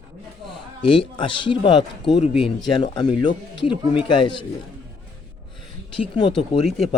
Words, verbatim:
এই আশীর্বাদ করবেন যেন আমি লক্ষ্মীর ভূমিকা এসে ঠিকমতো করিতে পারি।